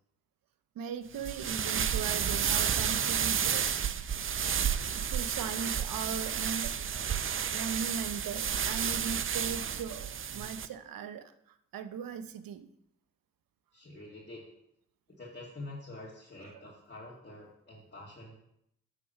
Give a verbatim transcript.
Marie Curie is incredible. Her contributions to science are mon- monumental, and we faced so much ad- adversity. She really did. It's a testament to her strength of character and passion.